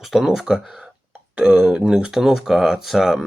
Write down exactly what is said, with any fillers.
установка, не установка, а ця